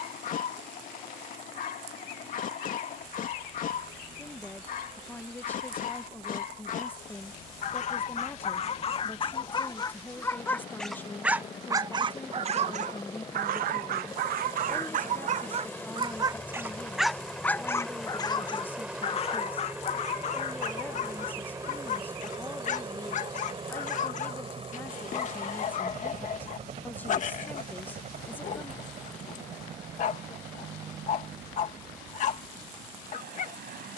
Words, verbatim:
In bed, upon which his wife awoke and asked him what was the matter, but he too, to her great astonishment, was biting the ground and weeping bitterly. Then this practice had gone on for two years. One day the Rajah said to the priest, "O your reverence's queen, for all these years I have been able to pass the winter nights in perfect, but in this tempest, as if from